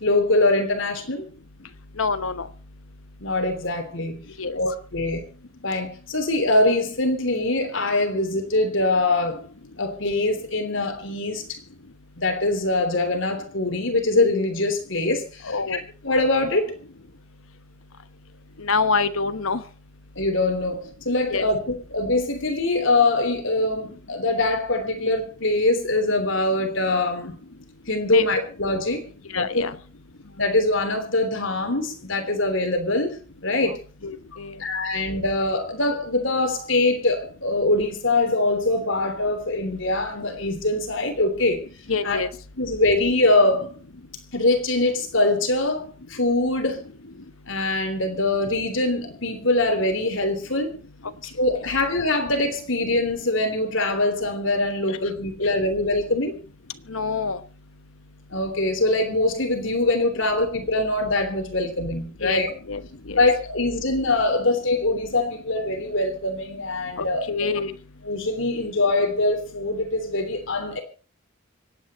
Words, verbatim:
Local or international? No, no, no. Not exactly. Yes. Okay, fine. So see, uh, recently I visited uh, a place in uh, East, that is uh, Jagannath Puri, which is a religious place. Have Oh, you heard about it? now I don't know. You don't know. So like uh, Yes. uh, basically, uh, y- um, the, that particular place is about um, Hindu Maybe. mythology. Yeah, Okay, yeah. that is one of the dhams that is available, right? Okay, okay. And uh, the the state uh, Odisha is also a part of India on the eastern side. Okay, Yes, and yes. it is very uh, rich in its culture, food, and the region people are very helpful. Okay, So, okay. have you had that experience when you travel somewhere and local people are very welcoming? No. Okay, so like mostly with you when you travel, people are not that much welcoming, Yes, right? yes, But yes. Eastern, uh, the state Odisha, people are very welcoming and uh, Okay. usually enjoy their food. It is very un